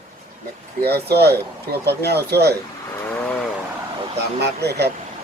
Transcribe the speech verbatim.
มะเขือซอยถั่วฝักยาวซอยโอ้เอาตามมักเลยครับ